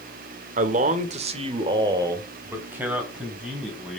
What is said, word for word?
I long to see you all, but cannot conveniently